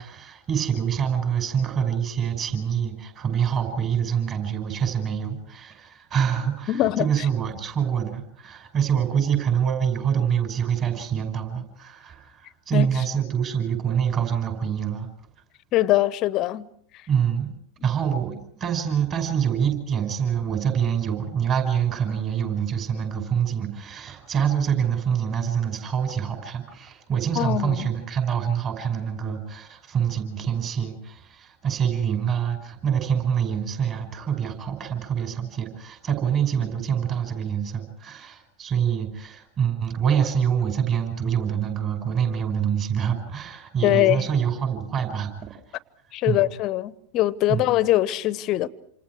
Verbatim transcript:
一起留下那个深刻的一些情谊和美好回忆的这种感觉，我确实没有。这个是我错过的，而且我估计可能我以后都没有机会再体验到了。这应该是独属于国内高中的回忆了。是的，是的。嗯，然后但是但是有一点是我这边有，你那边可能也有的，就是那个风景，加州这边的风景那是真的超级好看。我经常放学哦，能看到很好看的那个风景天气，那些云啊，那个天空的颜色呀，特别好看，特别少见，在国内基本都见不到这个颜色。所以，嗯，我也是有我这边独有的那个国内没有的东西的，也也只能对，说有好有坏吧。是的，嗯是的，有得到的就有失去的。